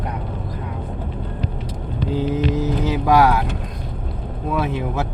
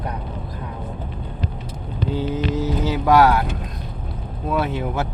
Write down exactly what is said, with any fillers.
กลางเขานี่บ้านหัวหิวพัด